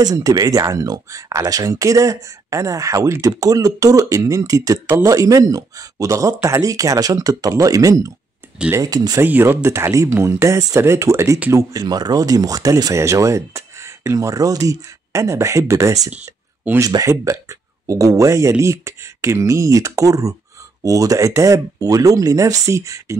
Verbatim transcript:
لازم تبعدي عنه. علشان كده انا حاولت بكل الطرق ان انت تتطلقي منه وضغطت عليكي علشان تتطلقي منه. لكن في ردت عليه بمنتهى الثبات وقالت له المرة دي مختلفة يا جواد، المرة دي انا بحب باسل ومش بحبك، وجوايا ليك كمية كره وعتاب ولوم لنفسي